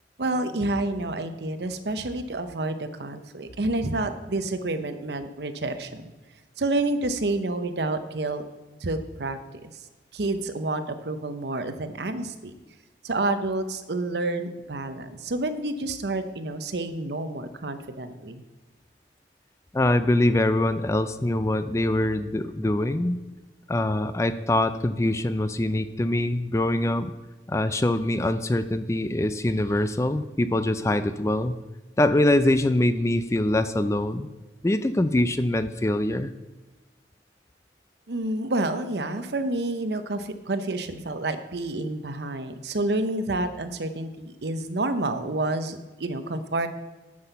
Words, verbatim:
Well, yeah, I know I did, especially to avoid the conflict. And I thought disagreement meant rejection. So learning to say no without guilt took practice. Kids want approval more than honesty. So adults learn balance. So when did you start, you know, saying no more confidently? I believe everyone else knew what they were do- doing. Uh, I thought confusion was unique to me growing up. Uh, showed me uncertainty is universal. People just hide it well. That realization made me feel less alone. Do you think confusion meant failure? Mm, well, yeah, for me, you know, confu- confusion felt like being behind. So learning that uncertainty is normal was, you know, comfort